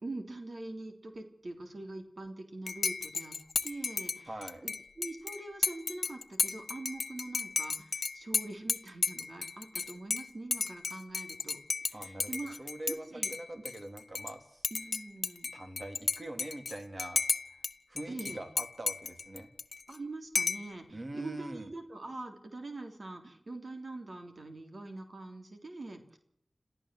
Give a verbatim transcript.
うん、短大に行っとけっていうか、それが一般的なルートであって、はい。別に奨励はされてなかったけど、暗黙のなんか、奨励みたいなのがあったと思いますね、今から考えると。あ、なるで、ほど。まあ、奨励はされてもしなかったけど、なんか、まあ、うすん、短大行くよねみたいな雰囲気がええ。あったわけですね。ありましたね。うーで、他人ん。だと、ああ、誰々さん、よん大なんだみたいな意外な感じで、